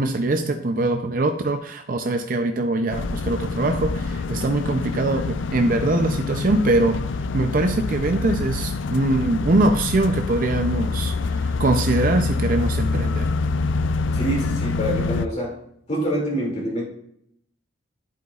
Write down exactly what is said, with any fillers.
me salió este, me puedo poner otro, o sabes que ahorita voy a buscar otro trabajo. Está muy complicado en verdad la situación, pero me parece que ventas es un, una opción que podríamos considerar si queremos emprender. Sí, sí, sí, para que también, o sea, justamente mi emprendimiento